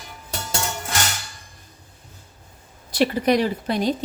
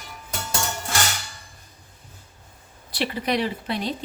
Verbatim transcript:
చిక్కుడుకాయలు ఉడికిపోయినాయి.